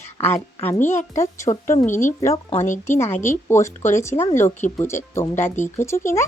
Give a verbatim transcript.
আর আমি একটা ছোট্ট মিনি ব্লগ অনেক দিন আগেই পোস্ট করেছিলাম লক্ষ্মী পুজোর, তোমরা দেখেছো কি না